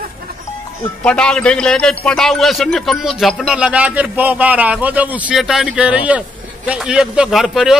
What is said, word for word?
पटाख ढेंग ले गए, पटा हुए से निकम्मू झपना लगा कर बोगा रागो। जब उससे टाइम कह रही है कि एक तो घर पर